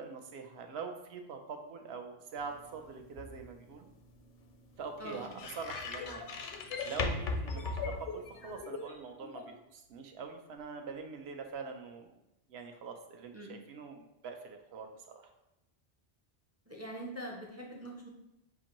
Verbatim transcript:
نصيحة لو في تقبل أو سعة صدر كده زي ما بيقولوا، فأوكي اه هصرح اللي أنا عايزه. لو مفيش تقبل فخلاص أنا بقول الموضوع ما بيخصنيش قوي، فأنا بلم الليلة فعلا و يعني خلاص اللي انتوا امم شايفينه بقفل الحوار بصراحة. يعني انت بتحب تناقشه